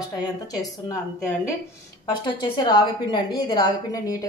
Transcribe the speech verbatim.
First అయ్యేంత చేస్తున్నా అంతే అండి. ఫస్ట్ వచ్చేసి రాగి పిండి అండి. ఇది రాగి పిండి నీట్